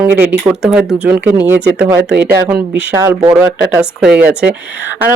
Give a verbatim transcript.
Ready করতে হয়, দুজনকে নিয়ে যেতে হয়, তো এটা এখন বিশাল বড় একটা টাস্ক হয়ে গেছে। আর